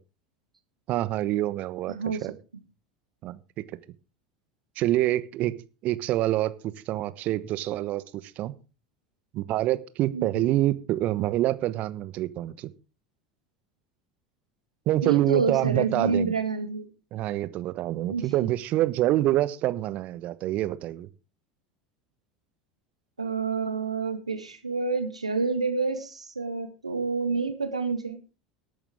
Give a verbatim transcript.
हाँ हाँ, रियो में हुआ था हो शायद। सकता हाँ ठीक है ठीक। चलिए एक एक एक सवाल और पूछता हूँ आपसे, एक दो सवाल और पूछता हूँ। भारत की है। पहली अ, महिला प्रधानमंत्री कौन थी? नहीं ये चलिए, तो ये तो आप सरल बता है, देंगे। इंदिरा गांधी। हाँ ये तो बता देंगे, ठीक है। विश्व जल दिवस कब मनाया जाता है, ये बताइए। अ, विश्व जल दिवस अ, तो नहीं पता मुझे।